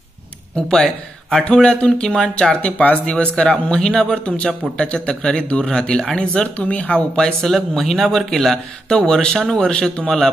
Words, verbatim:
उपाय: आठवड्यातून किमान चार ते पाच दिवस करा. महिनाभर तुमच्या पोटाच्या तक्रारी दूर राहतील आणि जर तुम्ही हा उपाय सलग महिनाभर केला तर वर्षानुवर्ष तुम्हाला